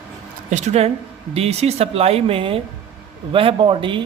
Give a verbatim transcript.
student DC supply में वह body